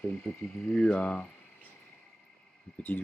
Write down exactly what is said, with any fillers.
une petite vue à une petite vue